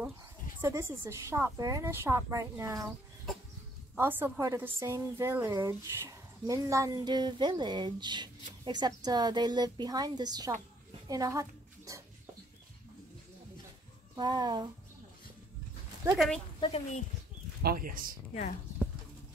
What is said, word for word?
So this is a shop. We're in a shop right now. Also part of the same village, Minlandu village. Except uh, they live behind this shop in a hut. Wow. Look at me. Look at me. Oh, yes. Yeah.